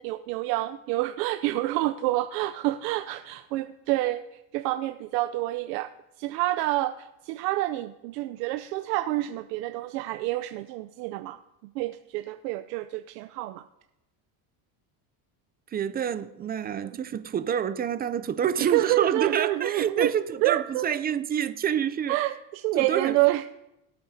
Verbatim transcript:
牛牛羊牛牛肉多，会对这方面比较多一点。其他的其他的你就你觉得蔬菜或者什么别的东西还也有什么应季的吗？你会觉得会有这就偏好吗？别的那就是土豆，加拿大的土豆挺好的，但是土豆不算应季，确实是土豆很